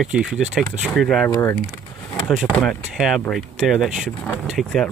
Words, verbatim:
If you just take the screwdriver and push up on that tab right there, that should take that